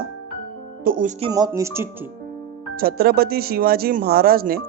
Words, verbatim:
तो उसकी मौत निश्चित थी। छत्रपति शिवाजी महाराज ने